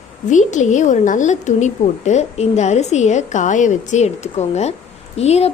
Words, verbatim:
வீட்டிலையே ஒரு நல்ல துணி போட்டு இந்த அரிசியை காய வச்சு எடுத்துக்கோங்க. ஈர